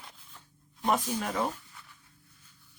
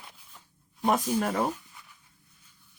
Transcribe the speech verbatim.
Mossy Meadow.